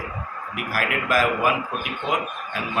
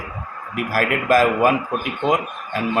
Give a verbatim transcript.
divided by one forty-four and